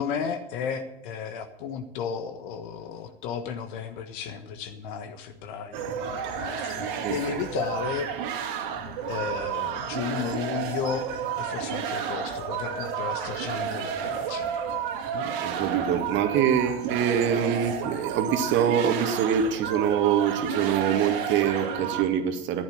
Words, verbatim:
me è eh, appunto ottobre, novembre, dicembre, gennaio, febbraio. Quindi evitare eh, giugno, luglio e forse anche agosto, perché appunto è la stagione delle piogge. Ma che eh, ho visto, ho visto che ci sono, ci sono molte occasioni per stare a